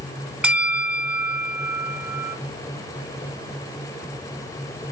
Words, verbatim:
(no speech)